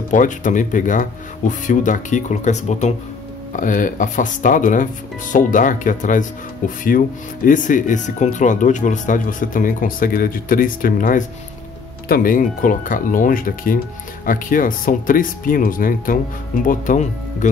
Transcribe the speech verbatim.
Pode também pegar o fio daqui, colocar esse botão é, afastado, né? Soldar aqui atrás o fio. Esse, esse controlador de velocidade você também consegue, ele é de três terminais, também colocar longe daqui. Aqui ó, são três pinos, né? Então um botão